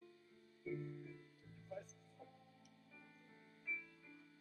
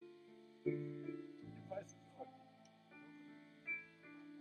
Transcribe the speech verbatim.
Ich weiß es.